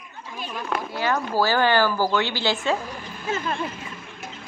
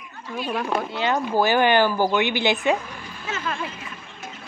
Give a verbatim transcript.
এয়া বৌয়ে বগৰী বিলাইছে